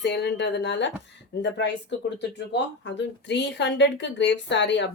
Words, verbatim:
சேல்ன்றதுனால இந்த ப்ரைஸ்க்கு கொடுத்துட்ருக்கோம். அதுவும் த்ரீ ஹண்ட்ரட்க்கு கிரேப் சாரீ